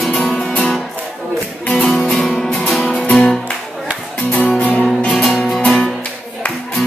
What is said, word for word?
(no speech)